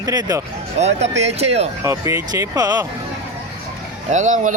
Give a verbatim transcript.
one hundred oh. Oh, ito P H A oh. Oh, P H A pa oh. Ayan lang, wala.